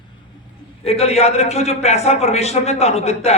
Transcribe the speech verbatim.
ਇਹ ਗੱਲ ਯਾਦ ਰੱਖਿਓ, ਜੋ ਪੈਸਾ ਪਰਮੇਸ਼ਰ ਨੇ ਤੁਹਾਨੂੰ ਦਿੱਤਾ